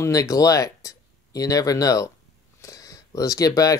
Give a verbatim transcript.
neglect. You never know. Let's get back